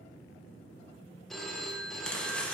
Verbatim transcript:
(no speech)